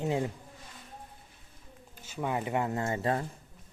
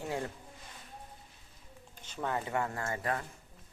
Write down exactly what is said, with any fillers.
İnelim. Şu merdivenlerden.